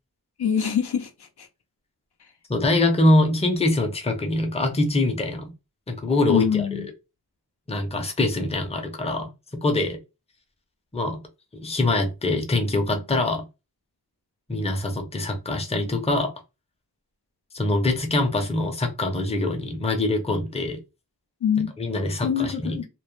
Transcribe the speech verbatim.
そう、大学の研究室の近くになんか空き地みたいな、なんかゴール置いてあうん。る、なんかスペースみたいなのがあるから、そこで、まあ、暇やって天気良かったら、みんな誘ってサッカーしたりとか、その別キャンパスのサッカーの授業に紛れ込んで、うん。なんかみんなでサッそんカーしに行く。なことある。